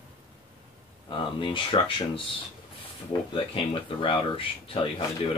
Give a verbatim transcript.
Um, the instructions that came with the router tell you how to do it.